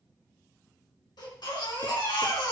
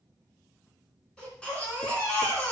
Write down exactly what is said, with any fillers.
(no speech)